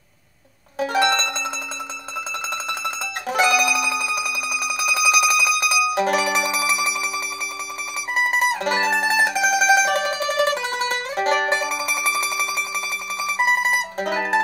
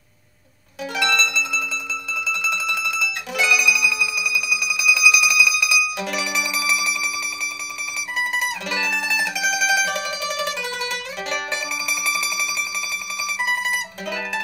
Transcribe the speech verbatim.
(no speech)